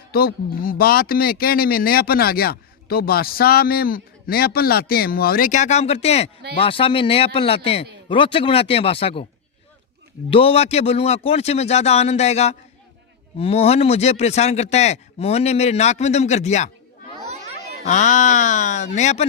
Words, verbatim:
तो बात में कहने में नयापन आ गया। तो भाषा में नयापन लाते हैं, मुहावरे क्या काम करते हैं? भाषा में नयापन लाते हैं, रोचक बनाते हैं भाषा को। दो वाक्य बोलूँगा, कौन से में ज़्यादा आनंद आएगा? मोहन मुझे परेशान करता है, मोहन ने मेरे नाक में दम कर दिया। हाँ, नयापन